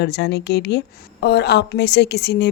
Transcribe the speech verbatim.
घर जाने के लिए। और आप में से किसी ने